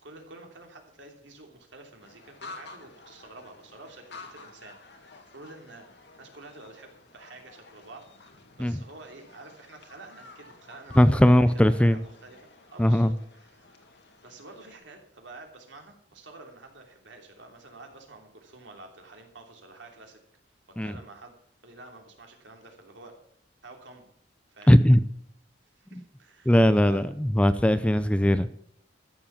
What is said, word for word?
كل كل ما اتكلم حد تلاقي ليه ذوق مختلف في المزيكا، في حاجه كنت تستغربها بستغربها في سيكولوجيه الانسان. المفروض ان الناس كلها تبقى بتحب حاجه شكل بعض، بس مم. هو ايه عارف احنا اتخلقنا كده، اتخلقنا هنخلينا مختلفين. اه بس برضه في حاجات ببقى قاعد بسمعها بستغرب ان حد ما بيحبهاش. اللي هو مثلا قاعد بسمع ام كلثوم ولا عبد الحليم حافظ ولا حاجه كلاسيك، واتكلم مع حد يقول لي لا ما بسمعش الكلام ده، فاللي هو هاو كم فاهم. لا لا لا، وهتلاقي في ناس كتيرة.